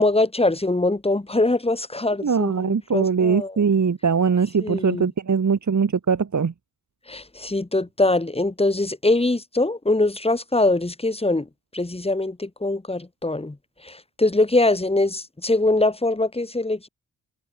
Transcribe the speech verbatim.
agacharse un montón para rascarse, Ay, rascar. pobrecita. Bueno, sí, por suerte Sí. tienes mucho, mucho cartón. Sí, total. Entonces he visto unos rascadores que son precisamente con cartón. Entonces lo que hacen es, según la forma que se le